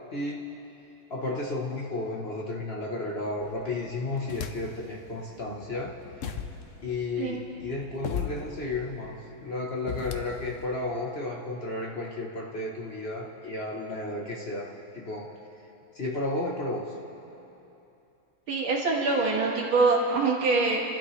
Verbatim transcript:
Y aparte sos muy joven, vas a terminar la carrera rapidísimo si es que tenés constancia. Y, y Sí. después volvés a seguir más. La, la carrera que es para vos te va a encontrar en cualquier parte de tu vida y a la edad que sea. Tipo, si es para vos, es para vos. Sí, eso es lo bueno, tipo, aunque